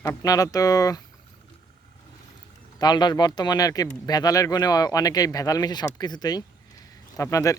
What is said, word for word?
আপনারা তো তাল রস বর্তমানে আর কি ভেজালের গুণে অনেকেই ভেজাল মিশে সব কিছুতেই, তো আপনাদের